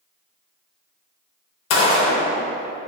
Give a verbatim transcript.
(no speech)